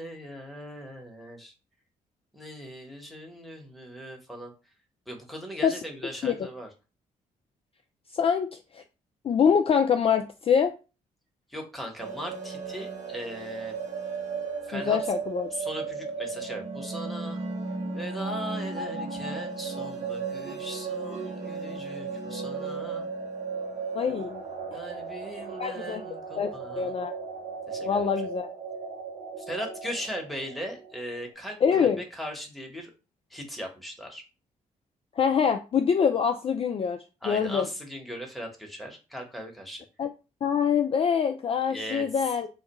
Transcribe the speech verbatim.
Eğer neyi düşündün mü falan. Ve bu kadının gerçekten güzel şarkıları var. Sanki. Bu mu kanka Martiti? Yok kanka Martiti ee, Ferhat son öpücük mesaj var. Bu sana veda ederken son bakış son gülücük bu sana. Ay. Kalbimden kopar. Vallahi güzel. Ferhat Göçer Bey ile e, Kalp Kalbe Karşı diye bir hit yapmışlar. He he, bu değil mi? Bu Aslı Güngör. Aynen, Aslı Güngör ve Ferhat Göçer. Kalp Kalbe Karşı. Kalbe karşı yes. Der.